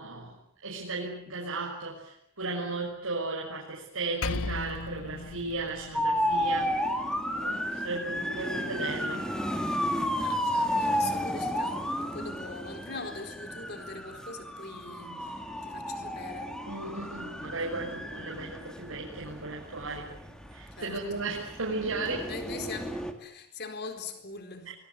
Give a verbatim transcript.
esci dal gasatto, curano molto la parte estetica, la coreografia, la scenografia. Sarebbe curioso vederlo. Poi dopo, prima vado su YouTube a vedere qualcosa e poi ti faccio sapere. Magari qualche elemento più vecchio, non quelle attuali. Secondo me sono migliori. Noi siamo, siamo old school.